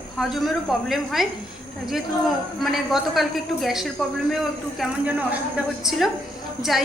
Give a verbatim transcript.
হজমেরও problem হয়, যেহেতু মানে গতকালকে একটু গ্যাসের প্রবলেমেও একটু কেমন যেন অসুবিধা হচ্ছিল। যাই